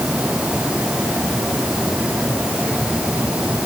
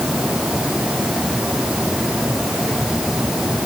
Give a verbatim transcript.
(no speech)